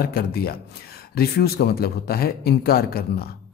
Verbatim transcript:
कर दिया। रिफ्यूज़ का मतलब होता है इनकार करना।